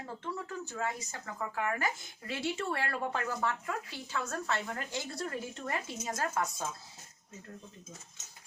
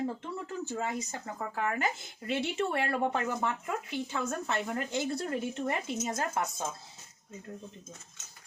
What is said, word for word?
নতুন নতুন জোৰা আহিছে আপোনালোকৰ কাৰণে ৰেডি টু ওয়্যাৰ ল'ব পাৰিব মাত্ৰ থ্ৰী থাউজেণ্ড ফাইভ হাণ্ড্ৰেড এইযোৰ ৰেডি টু ওয়্যাৰ তিনি হাজাৰ পাঁচশ এইটোৰ কপি দিয়া